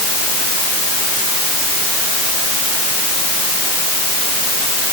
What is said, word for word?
(no speech)